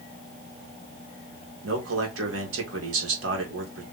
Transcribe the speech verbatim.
No collector of antiquities has thought it worth